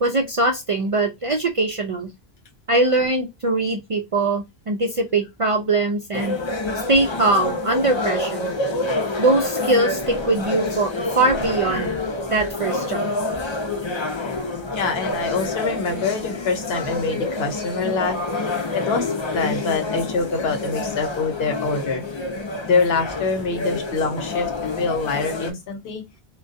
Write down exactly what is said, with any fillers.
was exhausting but educational. I learned to read people, anticipate problems, and stay calm under pressure. Those skills stick with you for far beyond that first job. Yeah, and I also remember the first time I made a customer laugh. It wasn't planned, but I joked about the mix up with their order. Their laughter made the long shift feel lighter instantly.